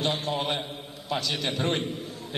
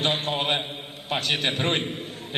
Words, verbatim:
Don't call that, but it's a